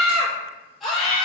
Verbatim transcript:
(no speech)